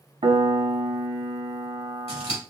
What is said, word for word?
(no speech)